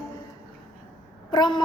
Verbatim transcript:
promo